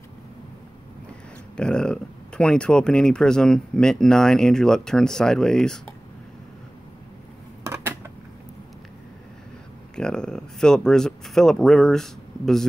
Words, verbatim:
Got a twenty twelve Panini Prism, Mint nine, Andrew Luck turned sideways. Got a Philip Riz Philip Rivers, Bazoo.